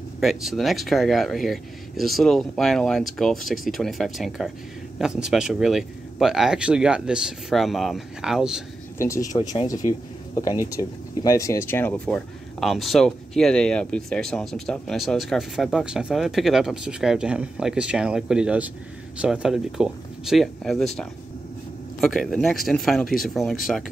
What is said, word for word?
Right, so the next car I got right here is this little Lion Alliance Golf sixty twenty-five tank car. Nothing special really, but I actually got this from um, Al's Vintage Toy Trains. If you look on YouTube, you might have seen his channel before. Um, so he had a uh, booth there selling some stuff, and I saw this car for five bucks, and I thought I'd pick it up. I'm subscribed to him, like his channel, like what he does, so I thought it'd be cool. So yeah, I have this now. Okay, the next and final piece of rolling stock